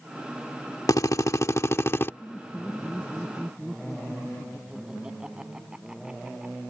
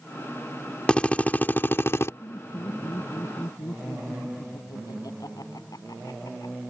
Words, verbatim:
(no speech)